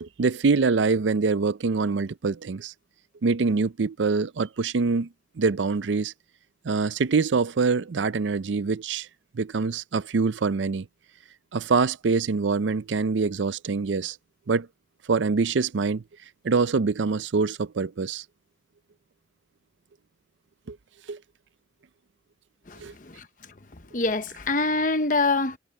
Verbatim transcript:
They feel alive when they are working on multiple things, meeting new people, or pushing their boundaries. Uh, cities offer that energy, which becomes a fuel for many. A fast paced environment can be exhausting, yes, but for ambitious mind, it also becomes a source of purpose. Yes, and uh,